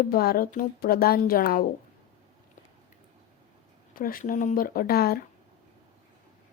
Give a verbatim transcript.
ભારતનું પ્રદાન જણાવો. પ્રશ્ન નંબર અઢાર,